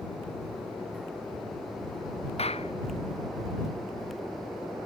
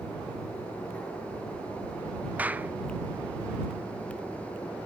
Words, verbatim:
(no speech)